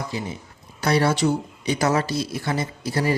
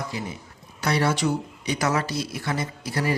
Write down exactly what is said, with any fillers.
থাকেনি। তাই রাজু এই তালাটি এখানে এখানে